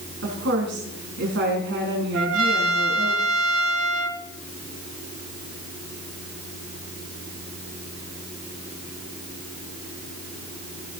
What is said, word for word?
Of course, if I had had any idea how